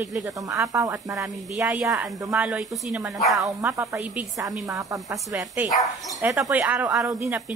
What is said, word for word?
liglig at umaapaw at maraming biyaya ang dumaloy kung sino man ang taong mapapaibig sa aming mga pampaswerte. Ito po ay araw-araw din na